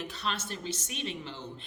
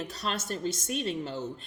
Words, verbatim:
constant receiving mode.